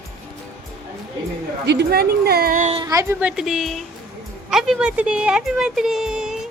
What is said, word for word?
Good morning na. Happy birthday. Happy birthday. Happy birthday.